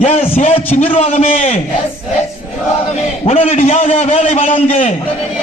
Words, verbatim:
S H நிர்வாகமே உடனடியாக வேலை வழங்கு.